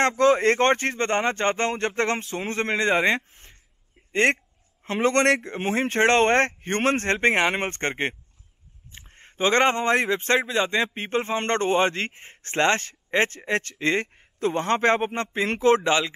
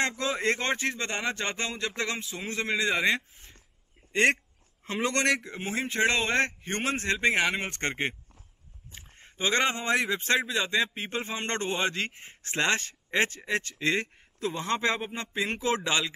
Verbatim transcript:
आपको एक और चीज बताना चाहता हूं जब तक हम सोनू से मिलने जा रहे हैं। एक हम लोगों ने एक मुहिम छेड़ा हुआ है ह्यूमंस हेल्पिंग एनिमल्स करके। तो अगर आप हमारी वेबसाइट पे जाते हैं people farm dot O R G slash H H A, तो वहां पे आप अपना पिन कोड डाल